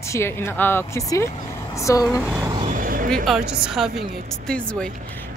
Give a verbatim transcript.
here in uh, Kisii, so we are just having it this way.